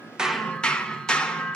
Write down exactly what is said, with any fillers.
(no speech)